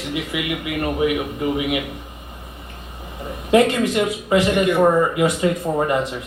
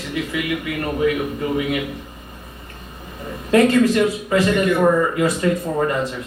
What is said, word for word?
The Filipino way of doing it. Thank you, Mister President, you. for your straightforward answers.